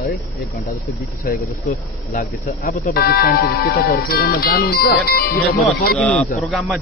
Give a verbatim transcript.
है एक घण्टा जस्तो बितिसकेको जस्तो लाग्दैछ। अब तपाईहरुको शान्ति के तपाईहरु प्रोग्राममा जानुहुन्छ? प्रोग्राममा